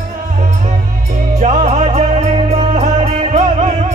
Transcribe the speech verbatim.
जहाँ